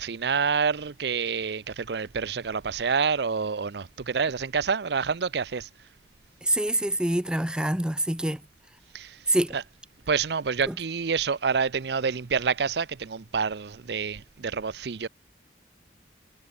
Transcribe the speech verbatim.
cocinar, qué, qué hacer con el perro, si sacarlo a pasear o, o no. ¿Tú qué tal? ¿Estás en casa trabajando? ¿Qué haces? Sí, sí, sí, trabajando, así que sí. Ah, Pues no, pues yo aquí eso, ahora he terminado de limpiar la casa, que tengo un par de, de robotcillos